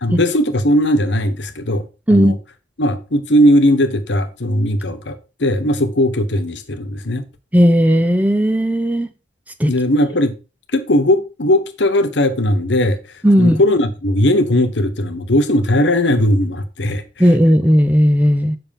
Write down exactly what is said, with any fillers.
あの別荘とかそんなんじゃないんですけど、あの、まあ、普通に売りに出てたその民家を買って、まあ、そこを拠点にしてるんですね。へえ、素敵。で、まあ、やっぱり結構動、動きたがるタイプなんで、そのコロナでも家にこもってるっていうのはもうどうしても耐えられない部分もあって、ええええええ